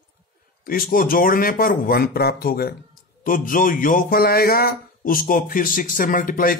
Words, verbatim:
तो इसको जोड़ने पर वन प्राप्त हो गया। तो जो योगफल आएगा उसको फिर सिक्स से मल्टीप्लाई